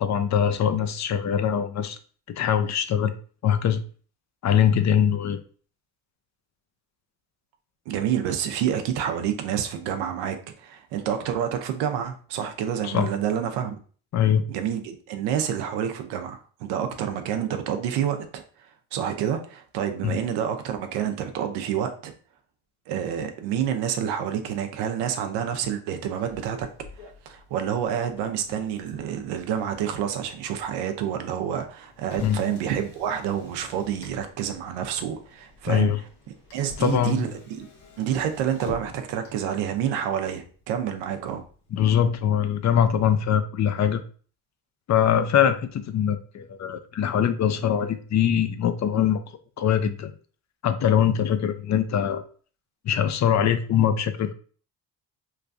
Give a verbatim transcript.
طبعا ده سواء ناس شغالة أو ناس بتحاول تشتغل وهكذا، على لينكد إن وغيره. جميل، بس في اكيد حواليك ناس في الجامعة معاك. انت اكتر وقتك في الجامعة صح كده؟ زي ما صح. ده اللي انا فاهمه. أيوه. جميل جدا. الناس اللي حواليك في الجامعة ده اكتر مكان انت بتقضي فيه وقت صح كده؟ طيب بما مم. ان ده اكتر مكان انت بتقضي فيه وقت، آه مين الناس اللي حواليك هناك؟ هل ناس عندها نفس الاهتمامات بتاعتك، ولا هو قاعد بقى مستني ال- ال- الجامعة تخلص عشان يشوف حياته، ولا هو قاعد مم. فاهم بيحب واحدة ومش فاضي يركز مع نفسه؟ فاهم؟ أيوه. الناس دي دي طبعا. دي, دي الحتة اللي انت بقى محتاج تركز عليها. مين حواليا؟ كمل معاك اهو. بالظبط، هو الجامعة طبعا فيها كل حاجة. ففعلا حتة إنك آه، اللي حواليك بيأثروا عليك دي نقطة مهمة ق- قوية جدا. حتى لو أنت فاكر إن أنت مش هيأثروا عليك، هما بشكل